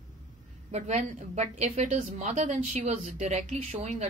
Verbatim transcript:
But when, but if it is mother, then she was directly showing that